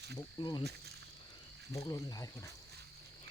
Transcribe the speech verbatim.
บกลุ่นบกลุ่นหลายคน